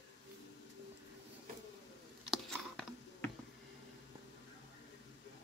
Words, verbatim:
(no speech)